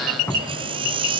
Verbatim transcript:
(no speech)